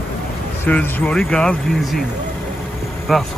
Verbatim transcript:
سرزشواری گاز بنزین. راست